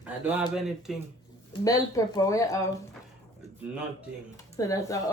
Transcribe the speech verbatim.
I don't have anything. Bell pepper, where I have? Nothing. So that's all.